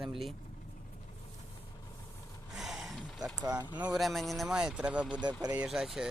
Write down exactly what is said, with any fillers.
землі. Така. Ну, времени немає, треба буде переїжджати